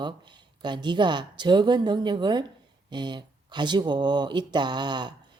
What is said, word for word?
그러니까 네가 적은 능력을 에, 가지고 있다.